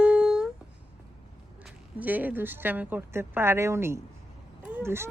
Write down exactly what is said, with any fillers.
যে দুষ্টামি করতে পারেও নি।